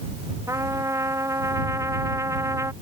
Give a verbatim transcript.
(no speech)